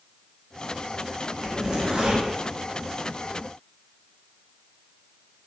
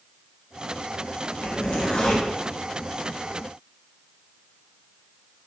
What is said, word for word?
(no speech)